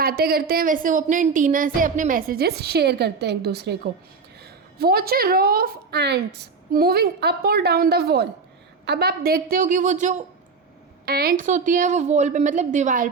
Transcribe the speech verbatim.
बातें करते हैं वैसे वो अपने एंटीना से अपने मैसेजेस शेयर करते हैं एक दूसरे को। Watch a row of ants moving up और डाउन द वॉल। अब आप देखते हो कि वो जो एंट्स होती हैं वो वॉल पे मतलब दीवार